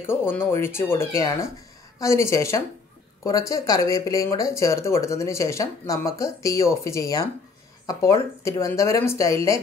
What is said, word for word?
ഒന്ന് ഒഴിച്ചു കൊടുക്കുകയാണ്. അതിനുശേഷം കുറച്ച് കറിവേപ്പിലയും കൂടെ ചേർത്ത് കൊടുത്തതിന് ശേഷം നമുക്ക് തീ ഓഫ് ചെയ്യാം. അപ്പോൾ തിരുവനന്തപുരം സ്റ്റൈലിലെ